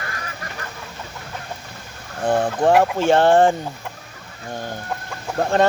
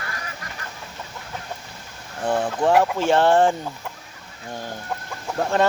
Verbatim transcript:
Uh, gwapo yan. Uh, baka na